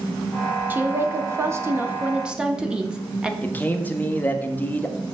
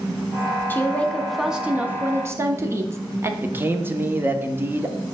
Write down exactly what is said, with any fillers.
Do you wake up fast enough when it's time to eat? And it came to me that indeed